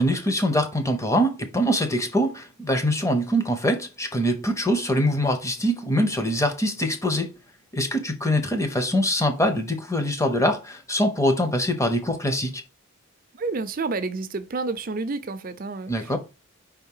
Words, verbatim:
une exposition d'art contemporain et pendant cette expo, bah, je me suis rendu compte qu'en fait, je connais peu de choses sur les mouvements artistiques ou même sur les artistes exposés. Est-ce que tu connaîtrais des façons sympas de découvrir l'histoire de l'art sans pour autant passer par des cours classiques? Oui, bien sûr, bah, il existe plein d'options ludiques en fait, hein, heu. D'accord?